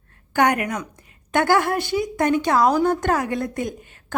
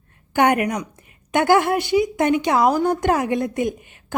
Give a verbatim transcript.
കാരണം തകാഹാഷി തനിക്ക് ആവുന്നത്ര അകലത്തിൽ